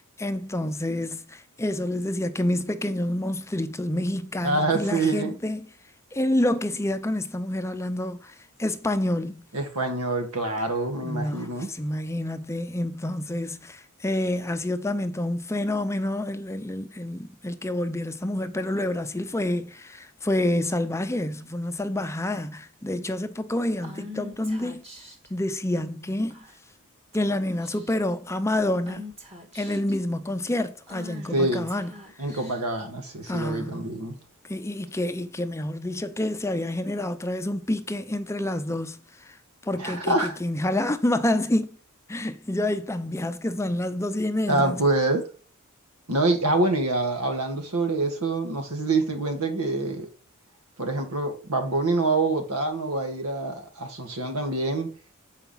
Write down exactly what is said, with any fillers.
Entonces, eso les decía que mis pequeños monstruitos mexicanos Ah, y la sí, gente enloquecida con esta mujer hablando español. español, claro, me No, imagino. pues imagínate, entonces eh, ha sido también todo un fenómeno el, el- el- el- el que volviera esta mujer, pero lo de Brasil fue, fue salvaje, eso fue una salvajada. De hecho, hace poco veía un TikTok donde Untouched. decían que, que la nena superó a Madonna en el Untouched. mismo concierto, allá en Sí, Copacabana. en Untouched. Copacabana, sí, sí lo vi Ah, también. y, y- y que, y que mejor dicho, que se había generado otra vez un pique entre las dos, porque que, que quién jalaba más y, y yo ahí tan viejas que son las dos y en Ah, esas. pues. No, y, ah, bueno, y ah, hablando sobre eso, no sé si te diste cuenta que, por ejemplo, Bad Bunny no va a Bogotá, no va a ir a, a Asunción también.